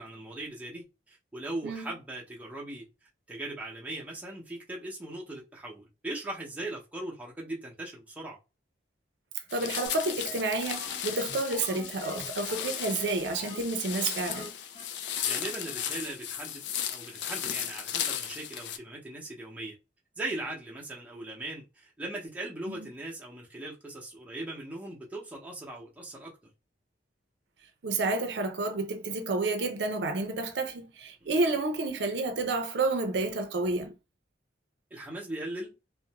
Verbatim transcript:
عن المواضيع اللي زي دي، ولو إمم. حابة تجرّبي تجارب عالمية مثلًا، في كتاب اسمه نقطة التحوّل، بيشرح إزاي الأفكار والحركات دي بتنتشر بسرعة. طب الحلقات الاجتماعية بتختار رسالتها أو أو فكرتها إزاي عشان تلمس الناس فعلًا؟ غالبًا الرسالة بتحدد أو بتتحدد يعني على حسب مشاكل أو اهتمامات الناس اليومية، زي العدل مثلًا أو الأمان، لمّا تتقال بلغة إمم. الناس أو من خلال قصص قريبة منهم بتوصل أسرع وبتأثّر أكتر. وساعات الحركات بتبتدي قوية جدًا وبعدين بتختفي، إيه اللي ممكن يخلّيها تضعف رغم بدايتها القوية؟ الحماس بيقلّل